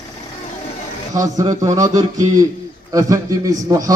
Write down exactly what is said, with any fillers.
Hazreti onadır ki Efendimiz Muhammed